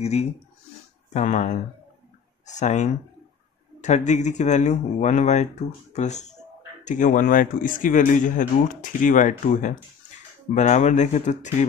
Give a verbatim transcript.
degree का मान sine thirty degree की value one by two plus, ठीक है, वन बाई टू, इसकी वैल्यू जो है रूट थ्री बाई टू है, बराबर देखें तो थ्री